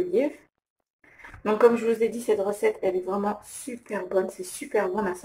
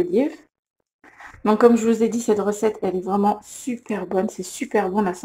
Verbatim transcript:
livre. Donc comme je vous ai dit, cette recette, elle est vraiment super bonne. C'est super bon. La